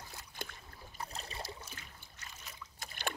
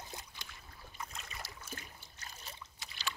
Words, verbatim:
(no speech)